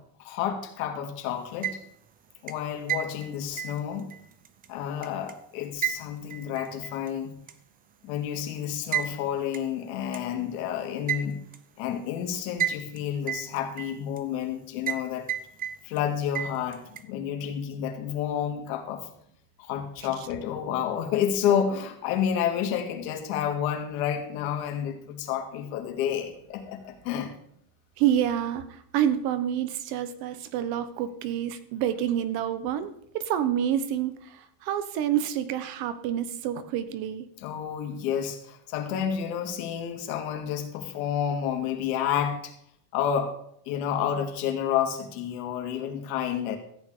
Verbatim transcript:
hot cup of chocolate while watching the snow. Uh, it's something gratifying when you see the snow falling, and uh, in an instant you feel this happy moment, you know, that floods your heart when you're drinking that warm cup of hot chocolate. Oh wow, it's so, I mean, I wish I could just have one right now and it would sort me for the day. Yeah, and for me, it's just the smell of cookies baking in the oven. It's amazing how scents trigger happiness so quickly. Oh, yes. Sometimes, you know, seeing someone just perform or maybe act or, you know, out of generosity or even kindness.